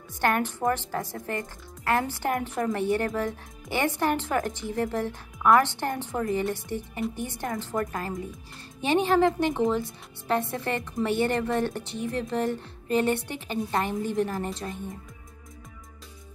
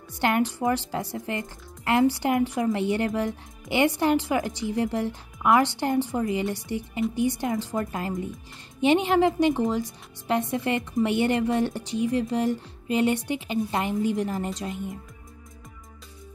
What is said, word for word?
stands for specific, M stands for measurable, A stands for achievable, R stands for realistic and T stands for timely। यानी हमें अपने goals specific, measurable, achievable, realistic and timely बनाने चाहिए।